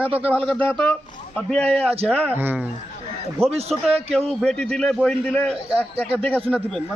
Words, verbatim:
তোকে ভালো করে দেখা তো বিয়ে আছে, হ্যাঁ ভবিষ্যতে কেউ বেটি দিলে বহিন দিলে একে দেখে শুনে দিবেন।